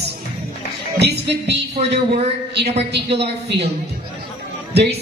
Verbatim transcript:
This could be for their work in a particular field. There is